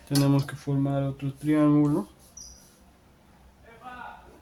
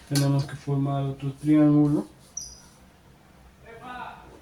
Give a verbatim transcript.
tenemos que formar otro triángulo.